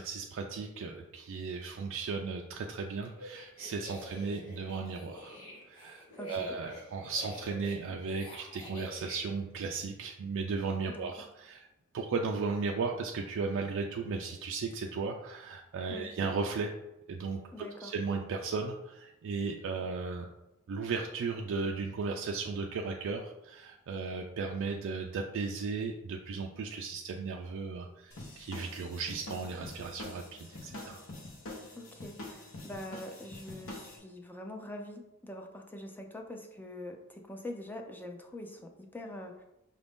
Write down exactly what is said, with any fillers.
exercice pratique qui est fonctionne très, très bien, c'est s'entraîner devant un miroir. Heu, OK. en s'entraîner avec des conversations classiques, mais devant le miroir. Pourquoi devant le miroir? Parce que tu as malgré tout, même si tu sais que c'est toi, heu, il y a un reflet et donc D'accord. potentiellement une personne et heu, l'ouverture de d'une conversation de cœur à cœur, heu, permet de d'apaiser de plus en plus le système nerveux, heu, qui évite le rougissement, les respirations rapides et cetera. OK. Bah, je suis vraiment ravie d'avoir partagé ça avec toi parce que tes conseils déjà, j'aime trop, ils sont hyper, heu